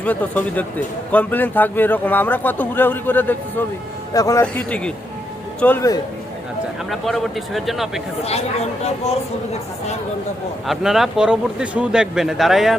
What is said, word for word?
তো ছবি দেখতে কমপ্লেন থাকবে এরকম, আমরা কত হুড়াহুড়ি করে দেখতে ছবি, এখন আর কি টিকিট চলবে? আচ্ছা, আমরা পরবর্তী শোয়ের জন্য অপেক্ষা করছি। আপনারা পরবর্তী শো দেখবেন দাঁড়াইয়া।